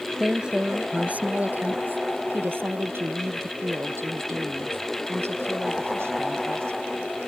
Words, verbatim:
Therefore, no small attempts, he decided to leave the field to his duties and to follow the customs of